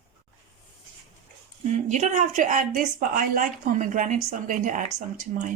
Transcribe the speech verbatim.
Mm, you don't have to add this, but I like pomegranate, so I'm going to add some to mine.